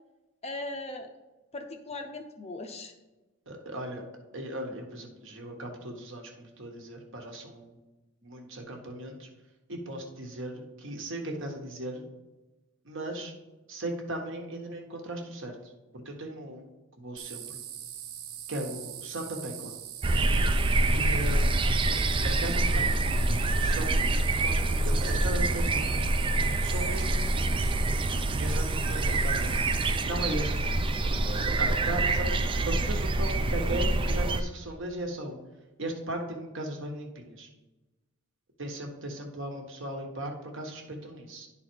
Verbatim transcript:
ah, particularmente boas. Olha, e- olha, eu, por exemplo, eu acampo todos os anos, como estou a dizer, pá, já são muitos acampamentos, e posso dizer que sei o que é que estás a dizer, mas sei que também ainda não encontraste o certo, porque eu tenho um que vou sempre, que é o Santa Tecla, que hum, basicamente são, nós, as casas de camping são muito generalmente dois acampamentos. Não é este. Ah, já, já, para tu teres noção do que é que é, eu já penso que são dois e é só um. Este parque tem mesmo casas de banho limpinhas. Tem sempre, tem sempre lá uma pessoa a limpar, por acaso respeitam nisso.